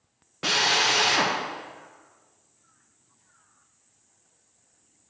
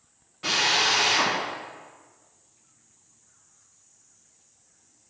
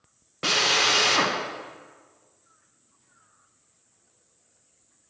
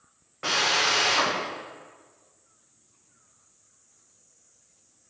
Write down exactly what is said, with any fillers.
(no speech)